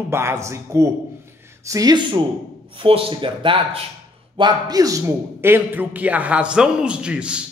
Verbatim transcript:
básico. Se isso fosse verdade, o abismo entre o que a razão nos diz